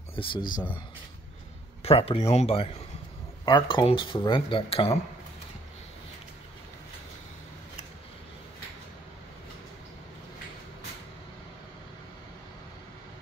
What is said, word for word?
This is a property owned by arc homes for rent dot com.